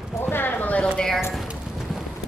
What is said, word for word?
Hold on him a little there.